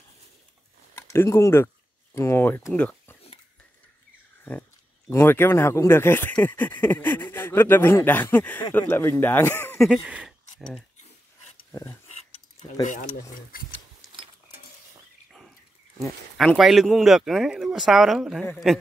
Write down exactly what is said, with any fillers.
Đứng cũng được, ngồi cũng được. Ngồi cái nào cũng được hết. Rất là bình đẳng, rất là bình đẳng. Ăn quay lưng cũng được đấy, không có sao đâu. Đấy.